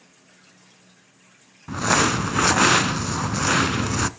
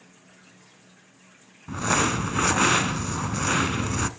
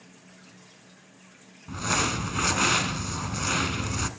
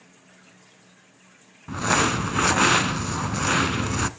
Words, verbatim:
(no speech)